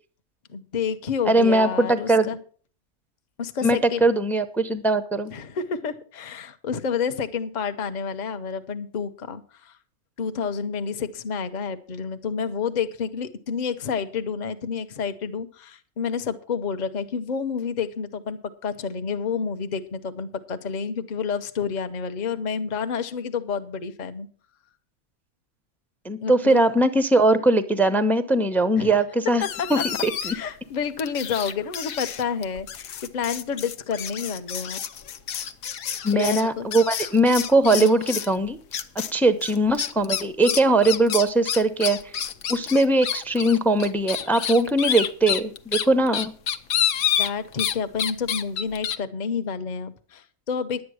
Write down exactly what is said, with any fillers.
देखी अरे होगी मैं आपको यार टक्कर उसका। उसका मैं टक्कर सेकंड दूंगी आपको, चिंता मत करो। उसका पता है सेकंड पार्ट आने वाला है अमरपन टू का, ट्वेंटी ट्वेंटी सिक्स में आएगा अप्रैल में। तो मैं वो देखने के लिए इतनी एक्साइटेड हूँ ना, इतनी एक्साइटेड हूँ कि मैंने सबको बोल रखा है कि वो मूवी देखने तो अपन पक्का चलेंगे, वो मूवी देखने तो अपन पक्का चलेंगे, क्योंकि वो लव स्टोरी आने वाली है और मैं इमरान हाशमी की तो बहुत बड़ी फैन हूँ। तो फिर आप ना किसी और को लेके जाना, मैं तो नहीं जाऊंगी आपके साथ मूवी देखने। बिल्कुल नहीं जाओगे ना, मुझे पता है कि प्लान तो डिच करने ही वाले हो आप। मैं ना प्लान तो वो वाले मैं आपको हॉलीवुड की दिखाऊंगी, अच्छी अच्छी मस्त कॉमेडी। एक है हॉरिबल बॉसेस करके है, उसमें भी एक्सट्रीम कॉमेडी है। आप वो क्यों नहीं देखते? देखो ना। यार ठीक है, अपन जब मूवी नाइट करने ही वाले हैं अब, तो अब एक